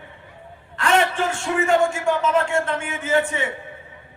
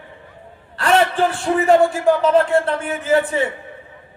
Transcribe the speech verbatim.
আরেকজন সুবিধাভোগী বাবাকে নামিয়ে দিয়েছে।